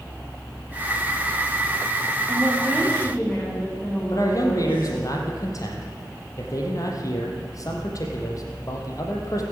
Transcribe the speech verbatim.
And what friends should be married. But our young readers will not be content if they do not hear some particulars about the other person